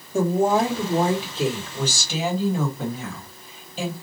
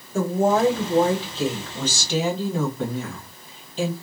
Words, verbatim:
The wide white gate was standing open now, and